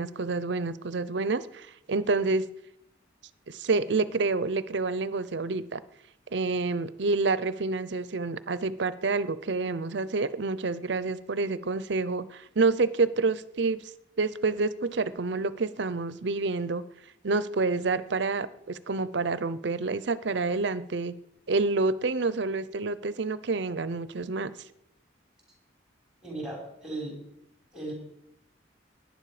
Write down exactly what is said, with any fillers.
cosas buenas, cosas buenas. Entonces, se, le creo, le creo al negocio ahorita. Eh, y la refinanciación hace parte de algo que debemos hacer. Muchas gracias por ese consejo. No sé qué otros tips, después de escuchar como lo que estamos viviendo, nos puedes dar para, pues como para romperla y sacar adelante el lote, y no solo este lote, sino que vengan muchos más. Y mira, el, el